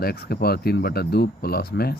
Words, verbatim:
x के power तीन बटा दो प्लस में